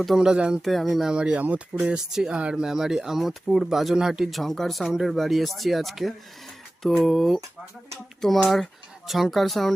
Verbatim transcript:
তোমরা জানতে আমি মেমারি আমোদপুরে এসেছি, আর মেমারি আমোদপুর বাজনহাটির ঝঙ্কার সাউন্ডের বাড়ি এসেছি আজকে। তো তোমার ঝঙ্কার সাউন্ড